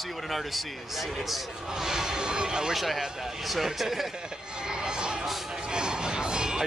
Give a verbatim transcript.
see what an artist sees. It's, I wish I had that. So it's